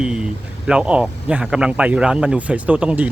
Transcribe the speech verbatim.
เราออกเนี่ยกำลังไปร้าน Manifesto ต้องดี